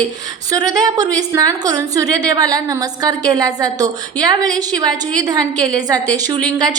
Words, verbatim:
सूर्योदयापूर्वी स्नान करून सूर्यदेवाला नमस्कार केला जातो। यावेळी शिवाचेही ध्यान केले जाते। शिवलिंगाची